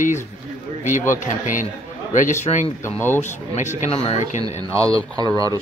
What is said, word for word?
Viva campaign, registering the most Mexican American in all of Colorado